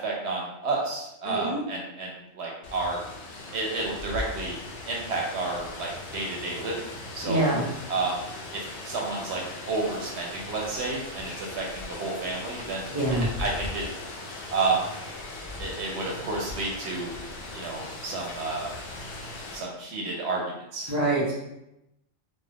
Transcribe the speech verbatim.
effect on us, um, Mhm. and and like our it, it'll directly impact our like day to day living. So Yeah. um, if someone's like overspending, let's say, and it's affecting the whole family, then Yeah. I think it um, it, it would of course lead to you know some uh, some heated arguments. Right.